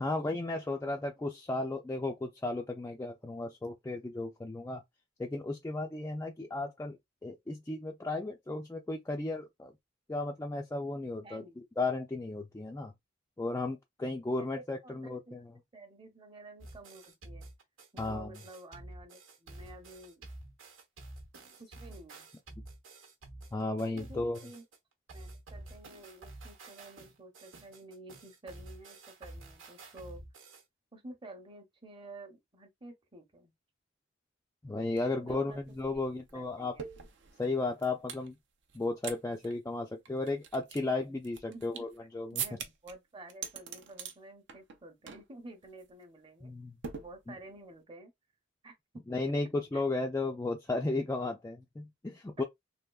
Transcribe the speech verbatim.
हाँ वही मैं सोच रहा था, कुछ सालों देखो कुछ सालों तक मैं क्या करूंगा, सॉफ्टवेयर की जॉब कर लूंगा। लेकिन उसके बाद ये है ना कि आजकल इ- इस चीज में प्राइवेट जॉब्स में कोई करियर क्या मतलब ऐसा वो नहीं होता, गारंटी नहीं होती है ना। और हम कहीं हाँ गवर्नमेंट ऐसा सेक्टर में होता है कि होते हैं। सैलरीज वगैरह भी कम होती है, जो हाँ मतलब आने वाले समय में अभी कुछ भी नहीं है। हाँ वही तो तो। फिर इसी मेहनत करते हैं इस चीज़ के लिए, मैंने सोच रखा है कि नहीं ये चीज़ करनी है तो करनी है, तो उसको उसमें सैलरी अच्छी है, हर चीज़ ठीक है, वही अगर करना गवर्नमेंट जॉब चाहिए होगी तो आप, करके। सही बात है, आप मतलब बहुत सारे पैसे भी कमा सकते हो और एक अच्छी लाइफ भी जी सकते हो गवर्नमेंट जॉब में। अरे बहुत सारे तो नहीं, पर उसमें फिक्स होते हैं कि इतने इतने मिलेंगे, बहुत सारे नहीं मिलते हैं। नहीं नहीं, कुछ लोग हैं जो बहुत सारे भी कमाते हैं वो